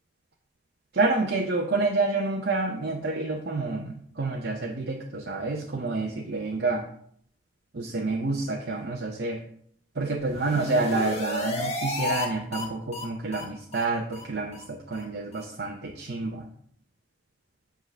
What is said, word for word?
Claro, aunque yo con ella yo nunca me he atrevido como, como ya a ser directo, ¿sabes? Como decirle, venga, usted me gusta, ¿qué vamos a hacer? Porque pues, mano, o sea, la verdad no quisiera dañar tampoco como que la amistad, porque la amistad con ella es bastante chimba.